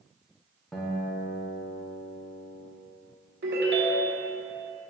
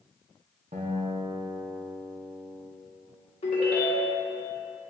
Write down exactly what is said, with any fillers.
(no speech)